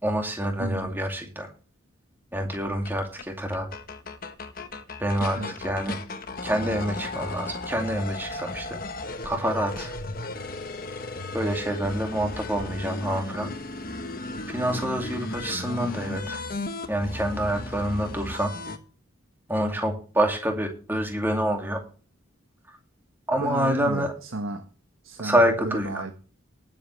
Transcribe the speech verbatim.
Ona sinirleniyorum gerçekten. Yani diyorum ki artık yeter abi. Benim artık yani kendi evime çıkmam lazım. Kendi evime çıksam işte kafa rahat. Böyle şeylerle muhatap olmayacağım falan filan. Finansal özgürlük açısından da evet. Yani kendi ayaklarında dursan onun çok başka bir özgüveni oluyor. Ama ailemle sana saygı duyuyor.